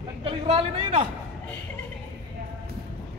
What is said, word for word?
Nagkaling rally na yun ah.